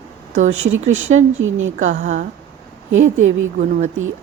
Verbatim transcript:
तो श्री कृष्ण जी ने कहा, हे देवी गुणवती,